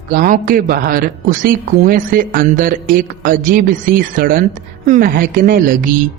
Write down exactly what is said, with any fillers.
गांव के बाहर उसी कुएं से अंदर एक अजीब सी सड़न महकने लगी।